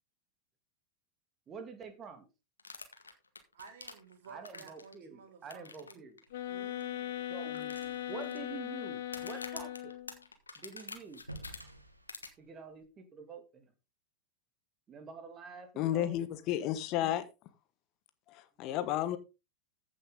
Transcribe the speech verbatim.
What did they promise? I didn't vote. I didn't vote. Period. I didn't vote. Period. So what did he use? What tactics did he use to get all these people to vote for him? Remember all the lies? And that he was getting shot. Yep.